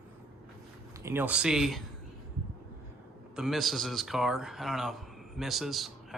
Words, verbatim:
And you'll see the Missus's car. I don't know, Missus